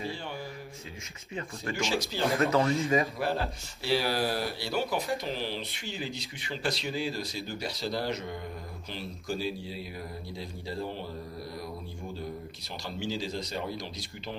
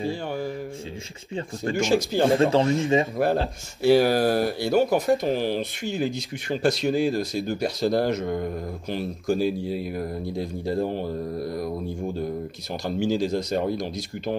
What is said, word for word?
Euh, c'est du Shakespeare. C'est du Shakespeare. Faut être dans l'univers. Voilà. Et, euh, et donc, en fait, on suit les discussions passionnées de ces deux personnages euh, qu'on ne connaît ni, euh, ni d'Ève ni d'Adam euh, au niveau de, qui sont en train de miner des astéroïdes en discutant